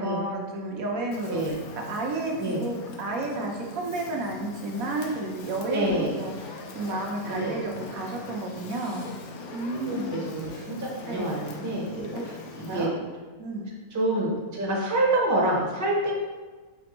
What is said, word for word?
어, 좀 여행으로 네. 그러니까 아예 네. 아예 다시 컴백은 아니지만 그 여행으로 네. 좀 마음이 달래려고 가셨던 거군요. 음. 진짜 다녀왔는데 이게 음. 좀 제가 살던 거랑 살 때